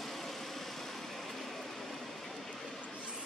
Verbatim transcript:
(no speech)